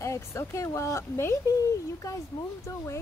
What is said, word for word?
Ex, okay, well, maybe you guys moved away.